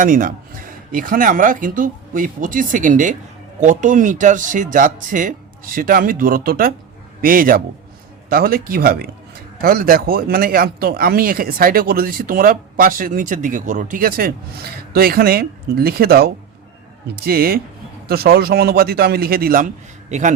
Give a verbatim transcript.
জানি না। এখানে আমরা কিন্তু এই পঁচিশ সেকেন্ডে কত মিটার সে যাচ্ছে সেটা আমি দূরত্বটা পেয়ে যাব। তাহলে কিভাবে? তাহলে দেখো, মানে আমি সাইডে করে দিচ্ছি, তোমরা পাশে নিচের দিকে করো, ঠিক আছে? তো এখানে লিখে দাও যে, তো সরল সমানুপাতি তো আমি লিখে দিলাম এখানে